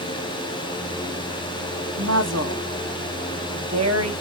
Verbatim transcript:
muzzle. Very